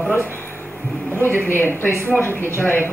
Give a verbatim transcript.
Вопрос, будет ли, то есть сможет ли человек